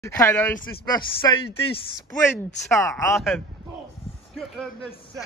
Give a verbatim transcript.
Hello, this is Mercedes Sprinter.